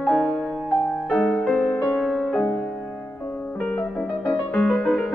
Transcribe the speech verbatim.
(no speech)